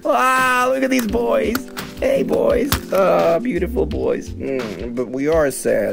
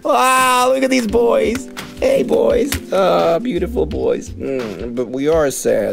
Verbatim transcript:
Wow, look at these boys. Hey, boys. Ah, beautiful boys. Mm, but we are sad.